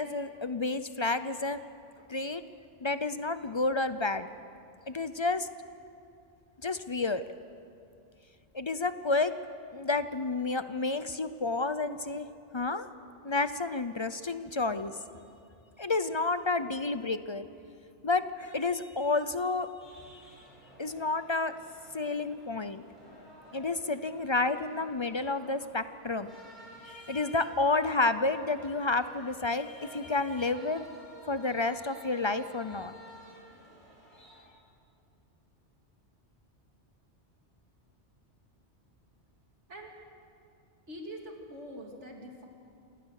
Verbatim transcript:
a beige flag is a trait that is not good or bad. It is just just weird. It is a quirk that makes you pause and say, huh? That's an interesting choice. It is not a deal breaker, but it is also is not a selling point. It is sitting right in the middle of the spectrum. It is the odd habit that you have to decide if you can live with for the rest of your life or not. And it is the pose that defines